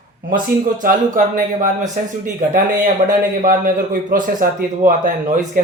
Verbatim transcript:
machine को चालू करने के बाद में सेंसिटिविटी घटाने या बढ़ाने के बाद में अगर कोई प्रोसेस आती है तो वो आता है नॉइज़